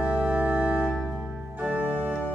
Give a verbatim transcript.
(no speech)